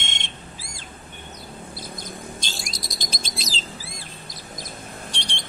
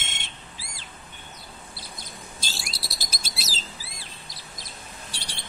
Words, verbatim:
(no speech)